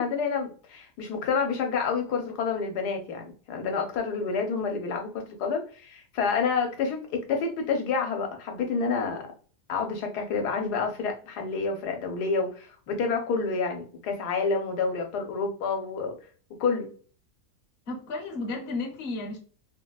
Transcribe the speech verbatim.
عندنا هنا مش مجتمع بيشجع قوي كرة القدم للبنات، يعني عندنا اكتر الولاد هم اللي بيلعبوا كرة القدم. فانا اكتشفت اكتفيت بتشجيعها بقى، حبيت ان انا اقعد اشجع كده، يبقى عندي بقى فرق محليه وفرق دوليه وبتابع كله يعني، وكاس عالم ودوري ابطال اوروبا و... وكله. طب كويس بجد ان انت يعني